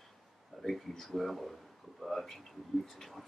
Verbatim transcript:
avec les joueurs euh, Copa, Piantoni, et cetera.